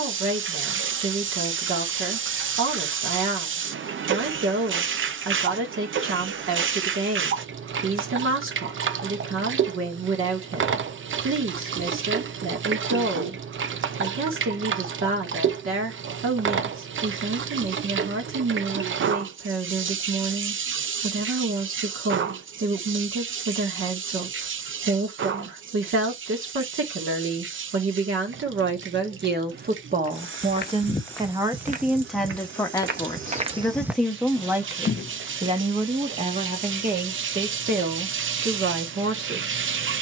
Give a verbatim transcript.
all right now, Jimmy told the doctor. Honest, I am. Can I go? I gotta take Champ out to the game. He's the mascot, and we can't win without him. Please, mister, let me go. I guess they need us bad out there. Oh yes, we found him making a hearty meal of grape powder this morning. Whatever it was too cold, they would meet it with their heads up. All four. We felt this particularly when he began to write about Yale football. Morton can hardly be intended for Edwards, because it seems unlikely that anybody would ever have engaged Big Bill to ride horses.